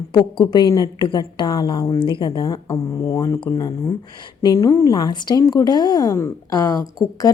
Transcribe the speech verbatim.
పొక్కుపోయినట్టు గట్ట అలా ఉంది కదా, అమ్మో అనుకున్నాను. నేను లాస్ట్ టైం కూడా కుక్కర్